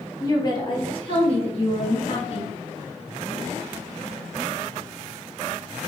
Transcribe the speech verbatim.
Your red eyes tell me that you are unhappy.